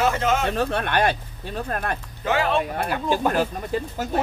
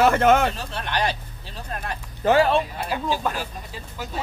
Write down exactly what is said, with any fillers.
Trời ơi, em nước nữa lại ơi, em nước ra đây. Trời ơi, ông, ông luộc được nó mới chín.